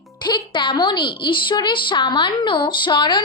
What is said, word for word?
ঠিক তেমনই ঈশ্বরের সামান্য স্মরণ